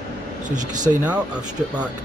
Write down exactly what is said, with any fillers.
So as you can see now, I've stripped back